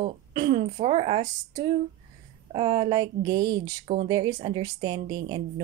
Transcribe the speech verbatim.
for us to uh, like gauge kung there is understanding and